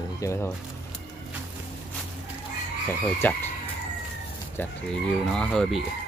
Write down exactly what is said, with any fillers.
chơi thôi, sẽ hơi chặt chặt review nó hơi bị